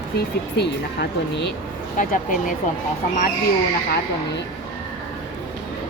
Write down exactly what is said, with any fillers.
ซี สิบสี่นะคะตัวนี้ก็จะเป็นในส่วนของ Smart View นะคะตัวนี้